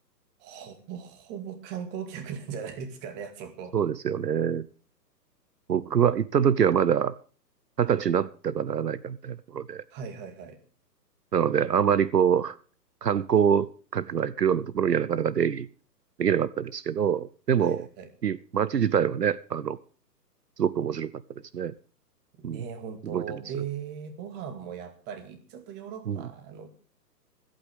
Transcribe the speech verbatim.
ほぼほぼ観光客なんじゃないですかね、あそこ。そうですよね。僕は行った時はまだ二十歳になったかならないかみたいなところで、はいはいはい。なので、あまりこう、観光客が行くようなところにはなかなか出入りできなかったですけど、ではいはいも、はい。い街自体はね、あの、すごく面白かったですね。うん、ねえ、本当覚えてます。で、ご飯もやっぱり、ちょっとヨーロッうん、パの